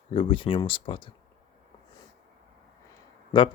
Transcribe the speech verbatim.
любить в ньому спати. Да?